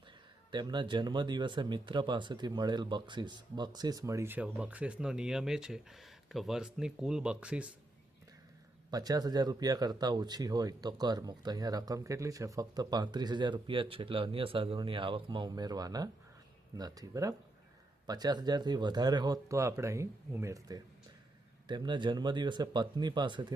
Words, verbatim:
તેમના જન્મદિવસે મિત્ર પાસેથી મળેલ બક્ષિસ બક્ષિસ મળી છે. બક્ષિસનો નિયમ એ છે કે વર્ષની કુલ બક્ષિસ પચાસ હજાર રૂપિયા કરતાં ઓછી હોય તો કર મુક્ત. અહીંયા રકમ કેટલી છે? ફક્ત પાંત્રીસ હજાર રૂપિયા જ છે, એટલે અન્ય સાધનોની આવકમાં ઉમેરવાના નથી. બરાબર, પચાસ હજારથી વધારે હોત તો આપણે અહીં ઉમેરતે. તેમના જન્મદિવસે પત્ની પાસેથી